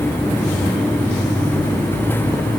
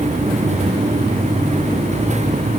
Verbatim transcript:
(no speech)